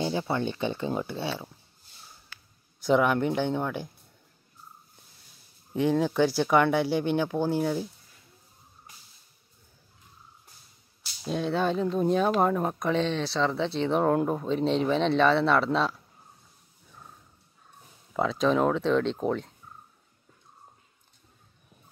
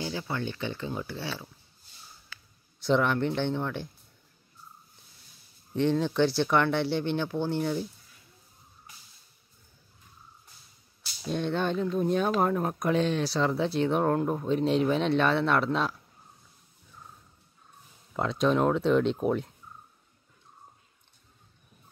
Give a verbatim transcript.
നേരെ പള്ളിക്കൽക്ക് ഇങ്ങോട്ട് കയറും. സുറാമ്പി ഉണ്ടായിരുന്നു അവിടെ. ഇതിൽ നിക്കരിച്ചക്കാണ്ടല്ലേ പിന്നെ പോന്നിരുന്നത്. ഏതായാലും ദുനിയാവാണ് മക്കളെ, ശ്രദ്ധ ചെയ്തോളുണ്ടു. ഒരു നെരുവനല്ലാതെ നടന്ന പടച്ചവനോട് തേടിക്കോളി.